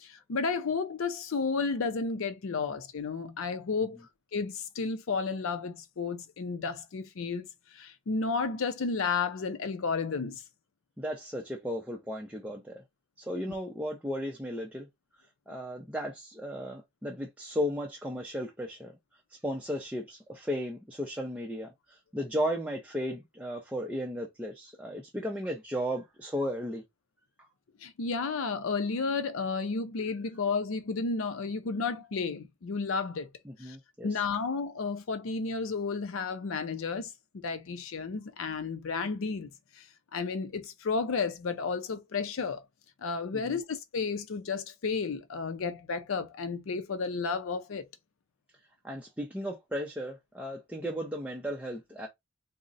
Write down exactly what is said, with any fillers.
But I hope the soul doesn't get lost. You know, I hope kids still fall in love with sports in dusty fields, not just in labs and algorithms. That's such a powerful point you got there. So you know what worries me a little? Uh, that's uh, that with so much commercial pressure, sponsorships, fame, social media, the joy might fade uh, for young athletes. Uh, it's becoming a job so early. Yeah, earlier uh, you played because you couldn't no, you could not play. You loved it. Hmm. Yes. Now, uh, fourteen years old have managers, dietitians, and brand deals. I mean, it's progress, but also pressure. Uh, where is the space to just fail, uh, get back up, and play for the love of it? And speaking of pressure, uh, think about the mental health